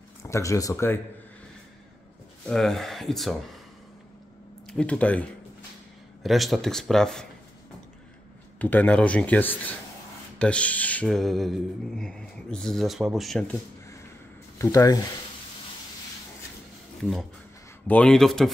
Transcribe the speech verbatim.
Także jest ok. E, I co? I tutaj reszta tych spraw. Tutaj narożnik jest też e, za słabo ścięty. Tutaj. No. Bo oni idą w tym